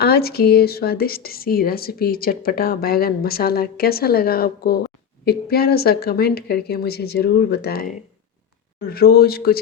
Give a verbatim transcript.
आज की ये स्वादिष्ट सी रेसिपी चटपटा बैगन मसाला कैसा लगा आपको? एक प्यारा सा कमेंट करके मुझे ज़रूर बताएं। रोज़ कुछ